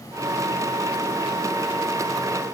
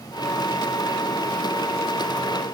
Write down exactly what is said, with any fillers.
(no speech)